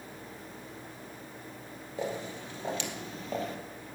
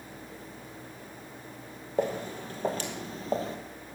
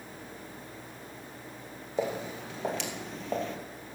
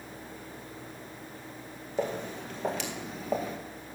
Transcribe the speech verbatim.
(no speech)